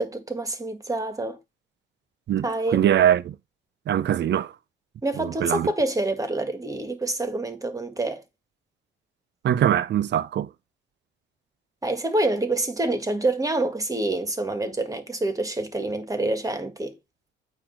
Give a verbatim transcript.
è tutto massimizzato. Mm. Sai, Quindi è, è un casino mi ha in fatto un sacco quell'ambito. piacere parlare di, di questo argomento con te. Anche a me, un sacco. Dai, se vuoi uno di questi giorni ci aggiorniamo, così insomma mi aggiorni anche sulle tue scelte alimentari recenti.